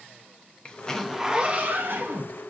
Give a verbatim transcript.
(no speech)